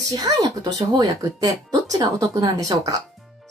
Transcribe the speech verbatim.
市販薬と処方薬ってどっちがお得なんでしょうか？